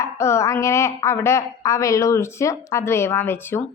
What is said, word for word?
അങ്ങനെ അവിടെ ആ വെള്ളം ഒഴിച്ച് അത് വേവാൻ വെച്ചു.